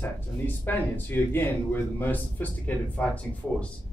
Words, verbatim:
attacked. And these Spaniards, who again were the most sophisticated fighting force,